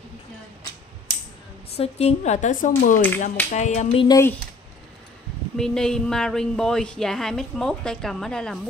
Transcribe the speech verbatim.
Số chín. Rồi tới số mười là một cây mini. Mini Marine Boy dài hai mét mốt, tay cầm ở đây là mút